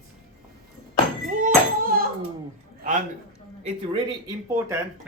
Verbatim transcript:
And it's really important